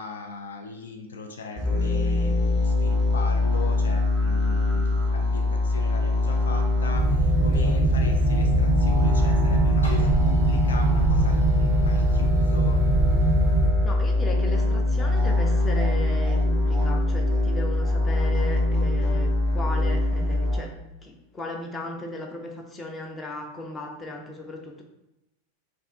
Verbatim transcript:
l'intro, cioè dove svilupparlo, cioè l'ambientazione l'abbiamo già fatta, come faresti l'estrazione, cioè sarebbe una cosa pubblica, una cosa al chiuso? No, io direi che l'estrazione deve essere pubblica, cioè tutti devono sapere eh, quale, eh, cioè chi, quale abitante della propria fazione andrà a combattere anche e soprattutto